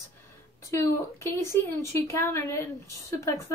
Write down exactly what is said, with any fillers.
to Casey, and she countered it and suplexed